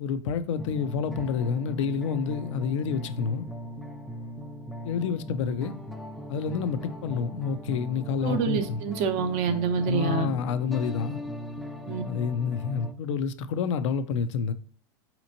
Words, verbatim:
ஒரு பழக்கத்தை ஃபாலோ பண்ணுறதுக்காக டெய்லியும் வந்து அதை எழுதி வச்சுக்கணும். எழுதி வச்சுட்ட பிறகு, அதில வந்து நம்ம டிக் பண்ணணும். ஓகே இன்னைக்கு காலைல டூ டூ லிஸ்ட்ன்னு சொல்லுவாங்களே அந்த ஆ மாதிரியா? அது மாரி தான். ம். அது டூ டூ லிஸ்ட் கூட நான் டவுன்லோட் பண்ணி வச்சிருந்தேன்.